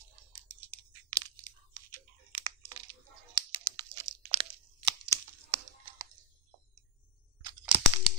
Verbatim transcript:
(no speech)